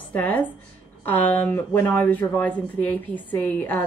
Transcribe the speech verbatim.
upstairs. Um, when I was revising for the A P C, uh,